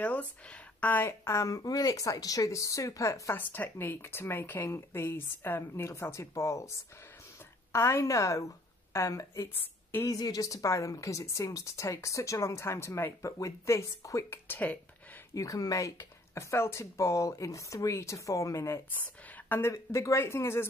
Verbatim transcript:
I am really excited to show you this super fast technique to making these um, needle felted balls. I know um, it's easier just to buy them because it seems to take such a long time to make, but with this quick tip you can make a felted ball in three to four minutes. And the, the great thing is as